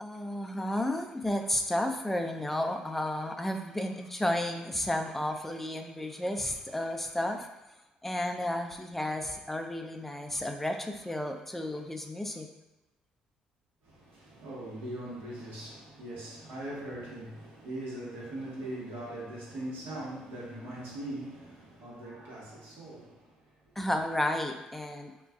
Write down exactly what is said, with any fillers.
Uh-huh, that's tougher, you know. Uh, I've been enjoying some of Leon Bridges' uh, stuff, and uh, he has a really nice uh, retro feel to his music. Oh, Leon Bridges. Yes, I have heard him. He is uh, definitely got a distinct sound that reminds me of the classic soul. Uh, right, and